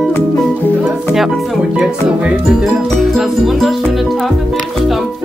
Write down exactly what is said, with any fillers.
Ja. So, und jetzt so Welt bitte. Das wunderschöne Tafelbild stammt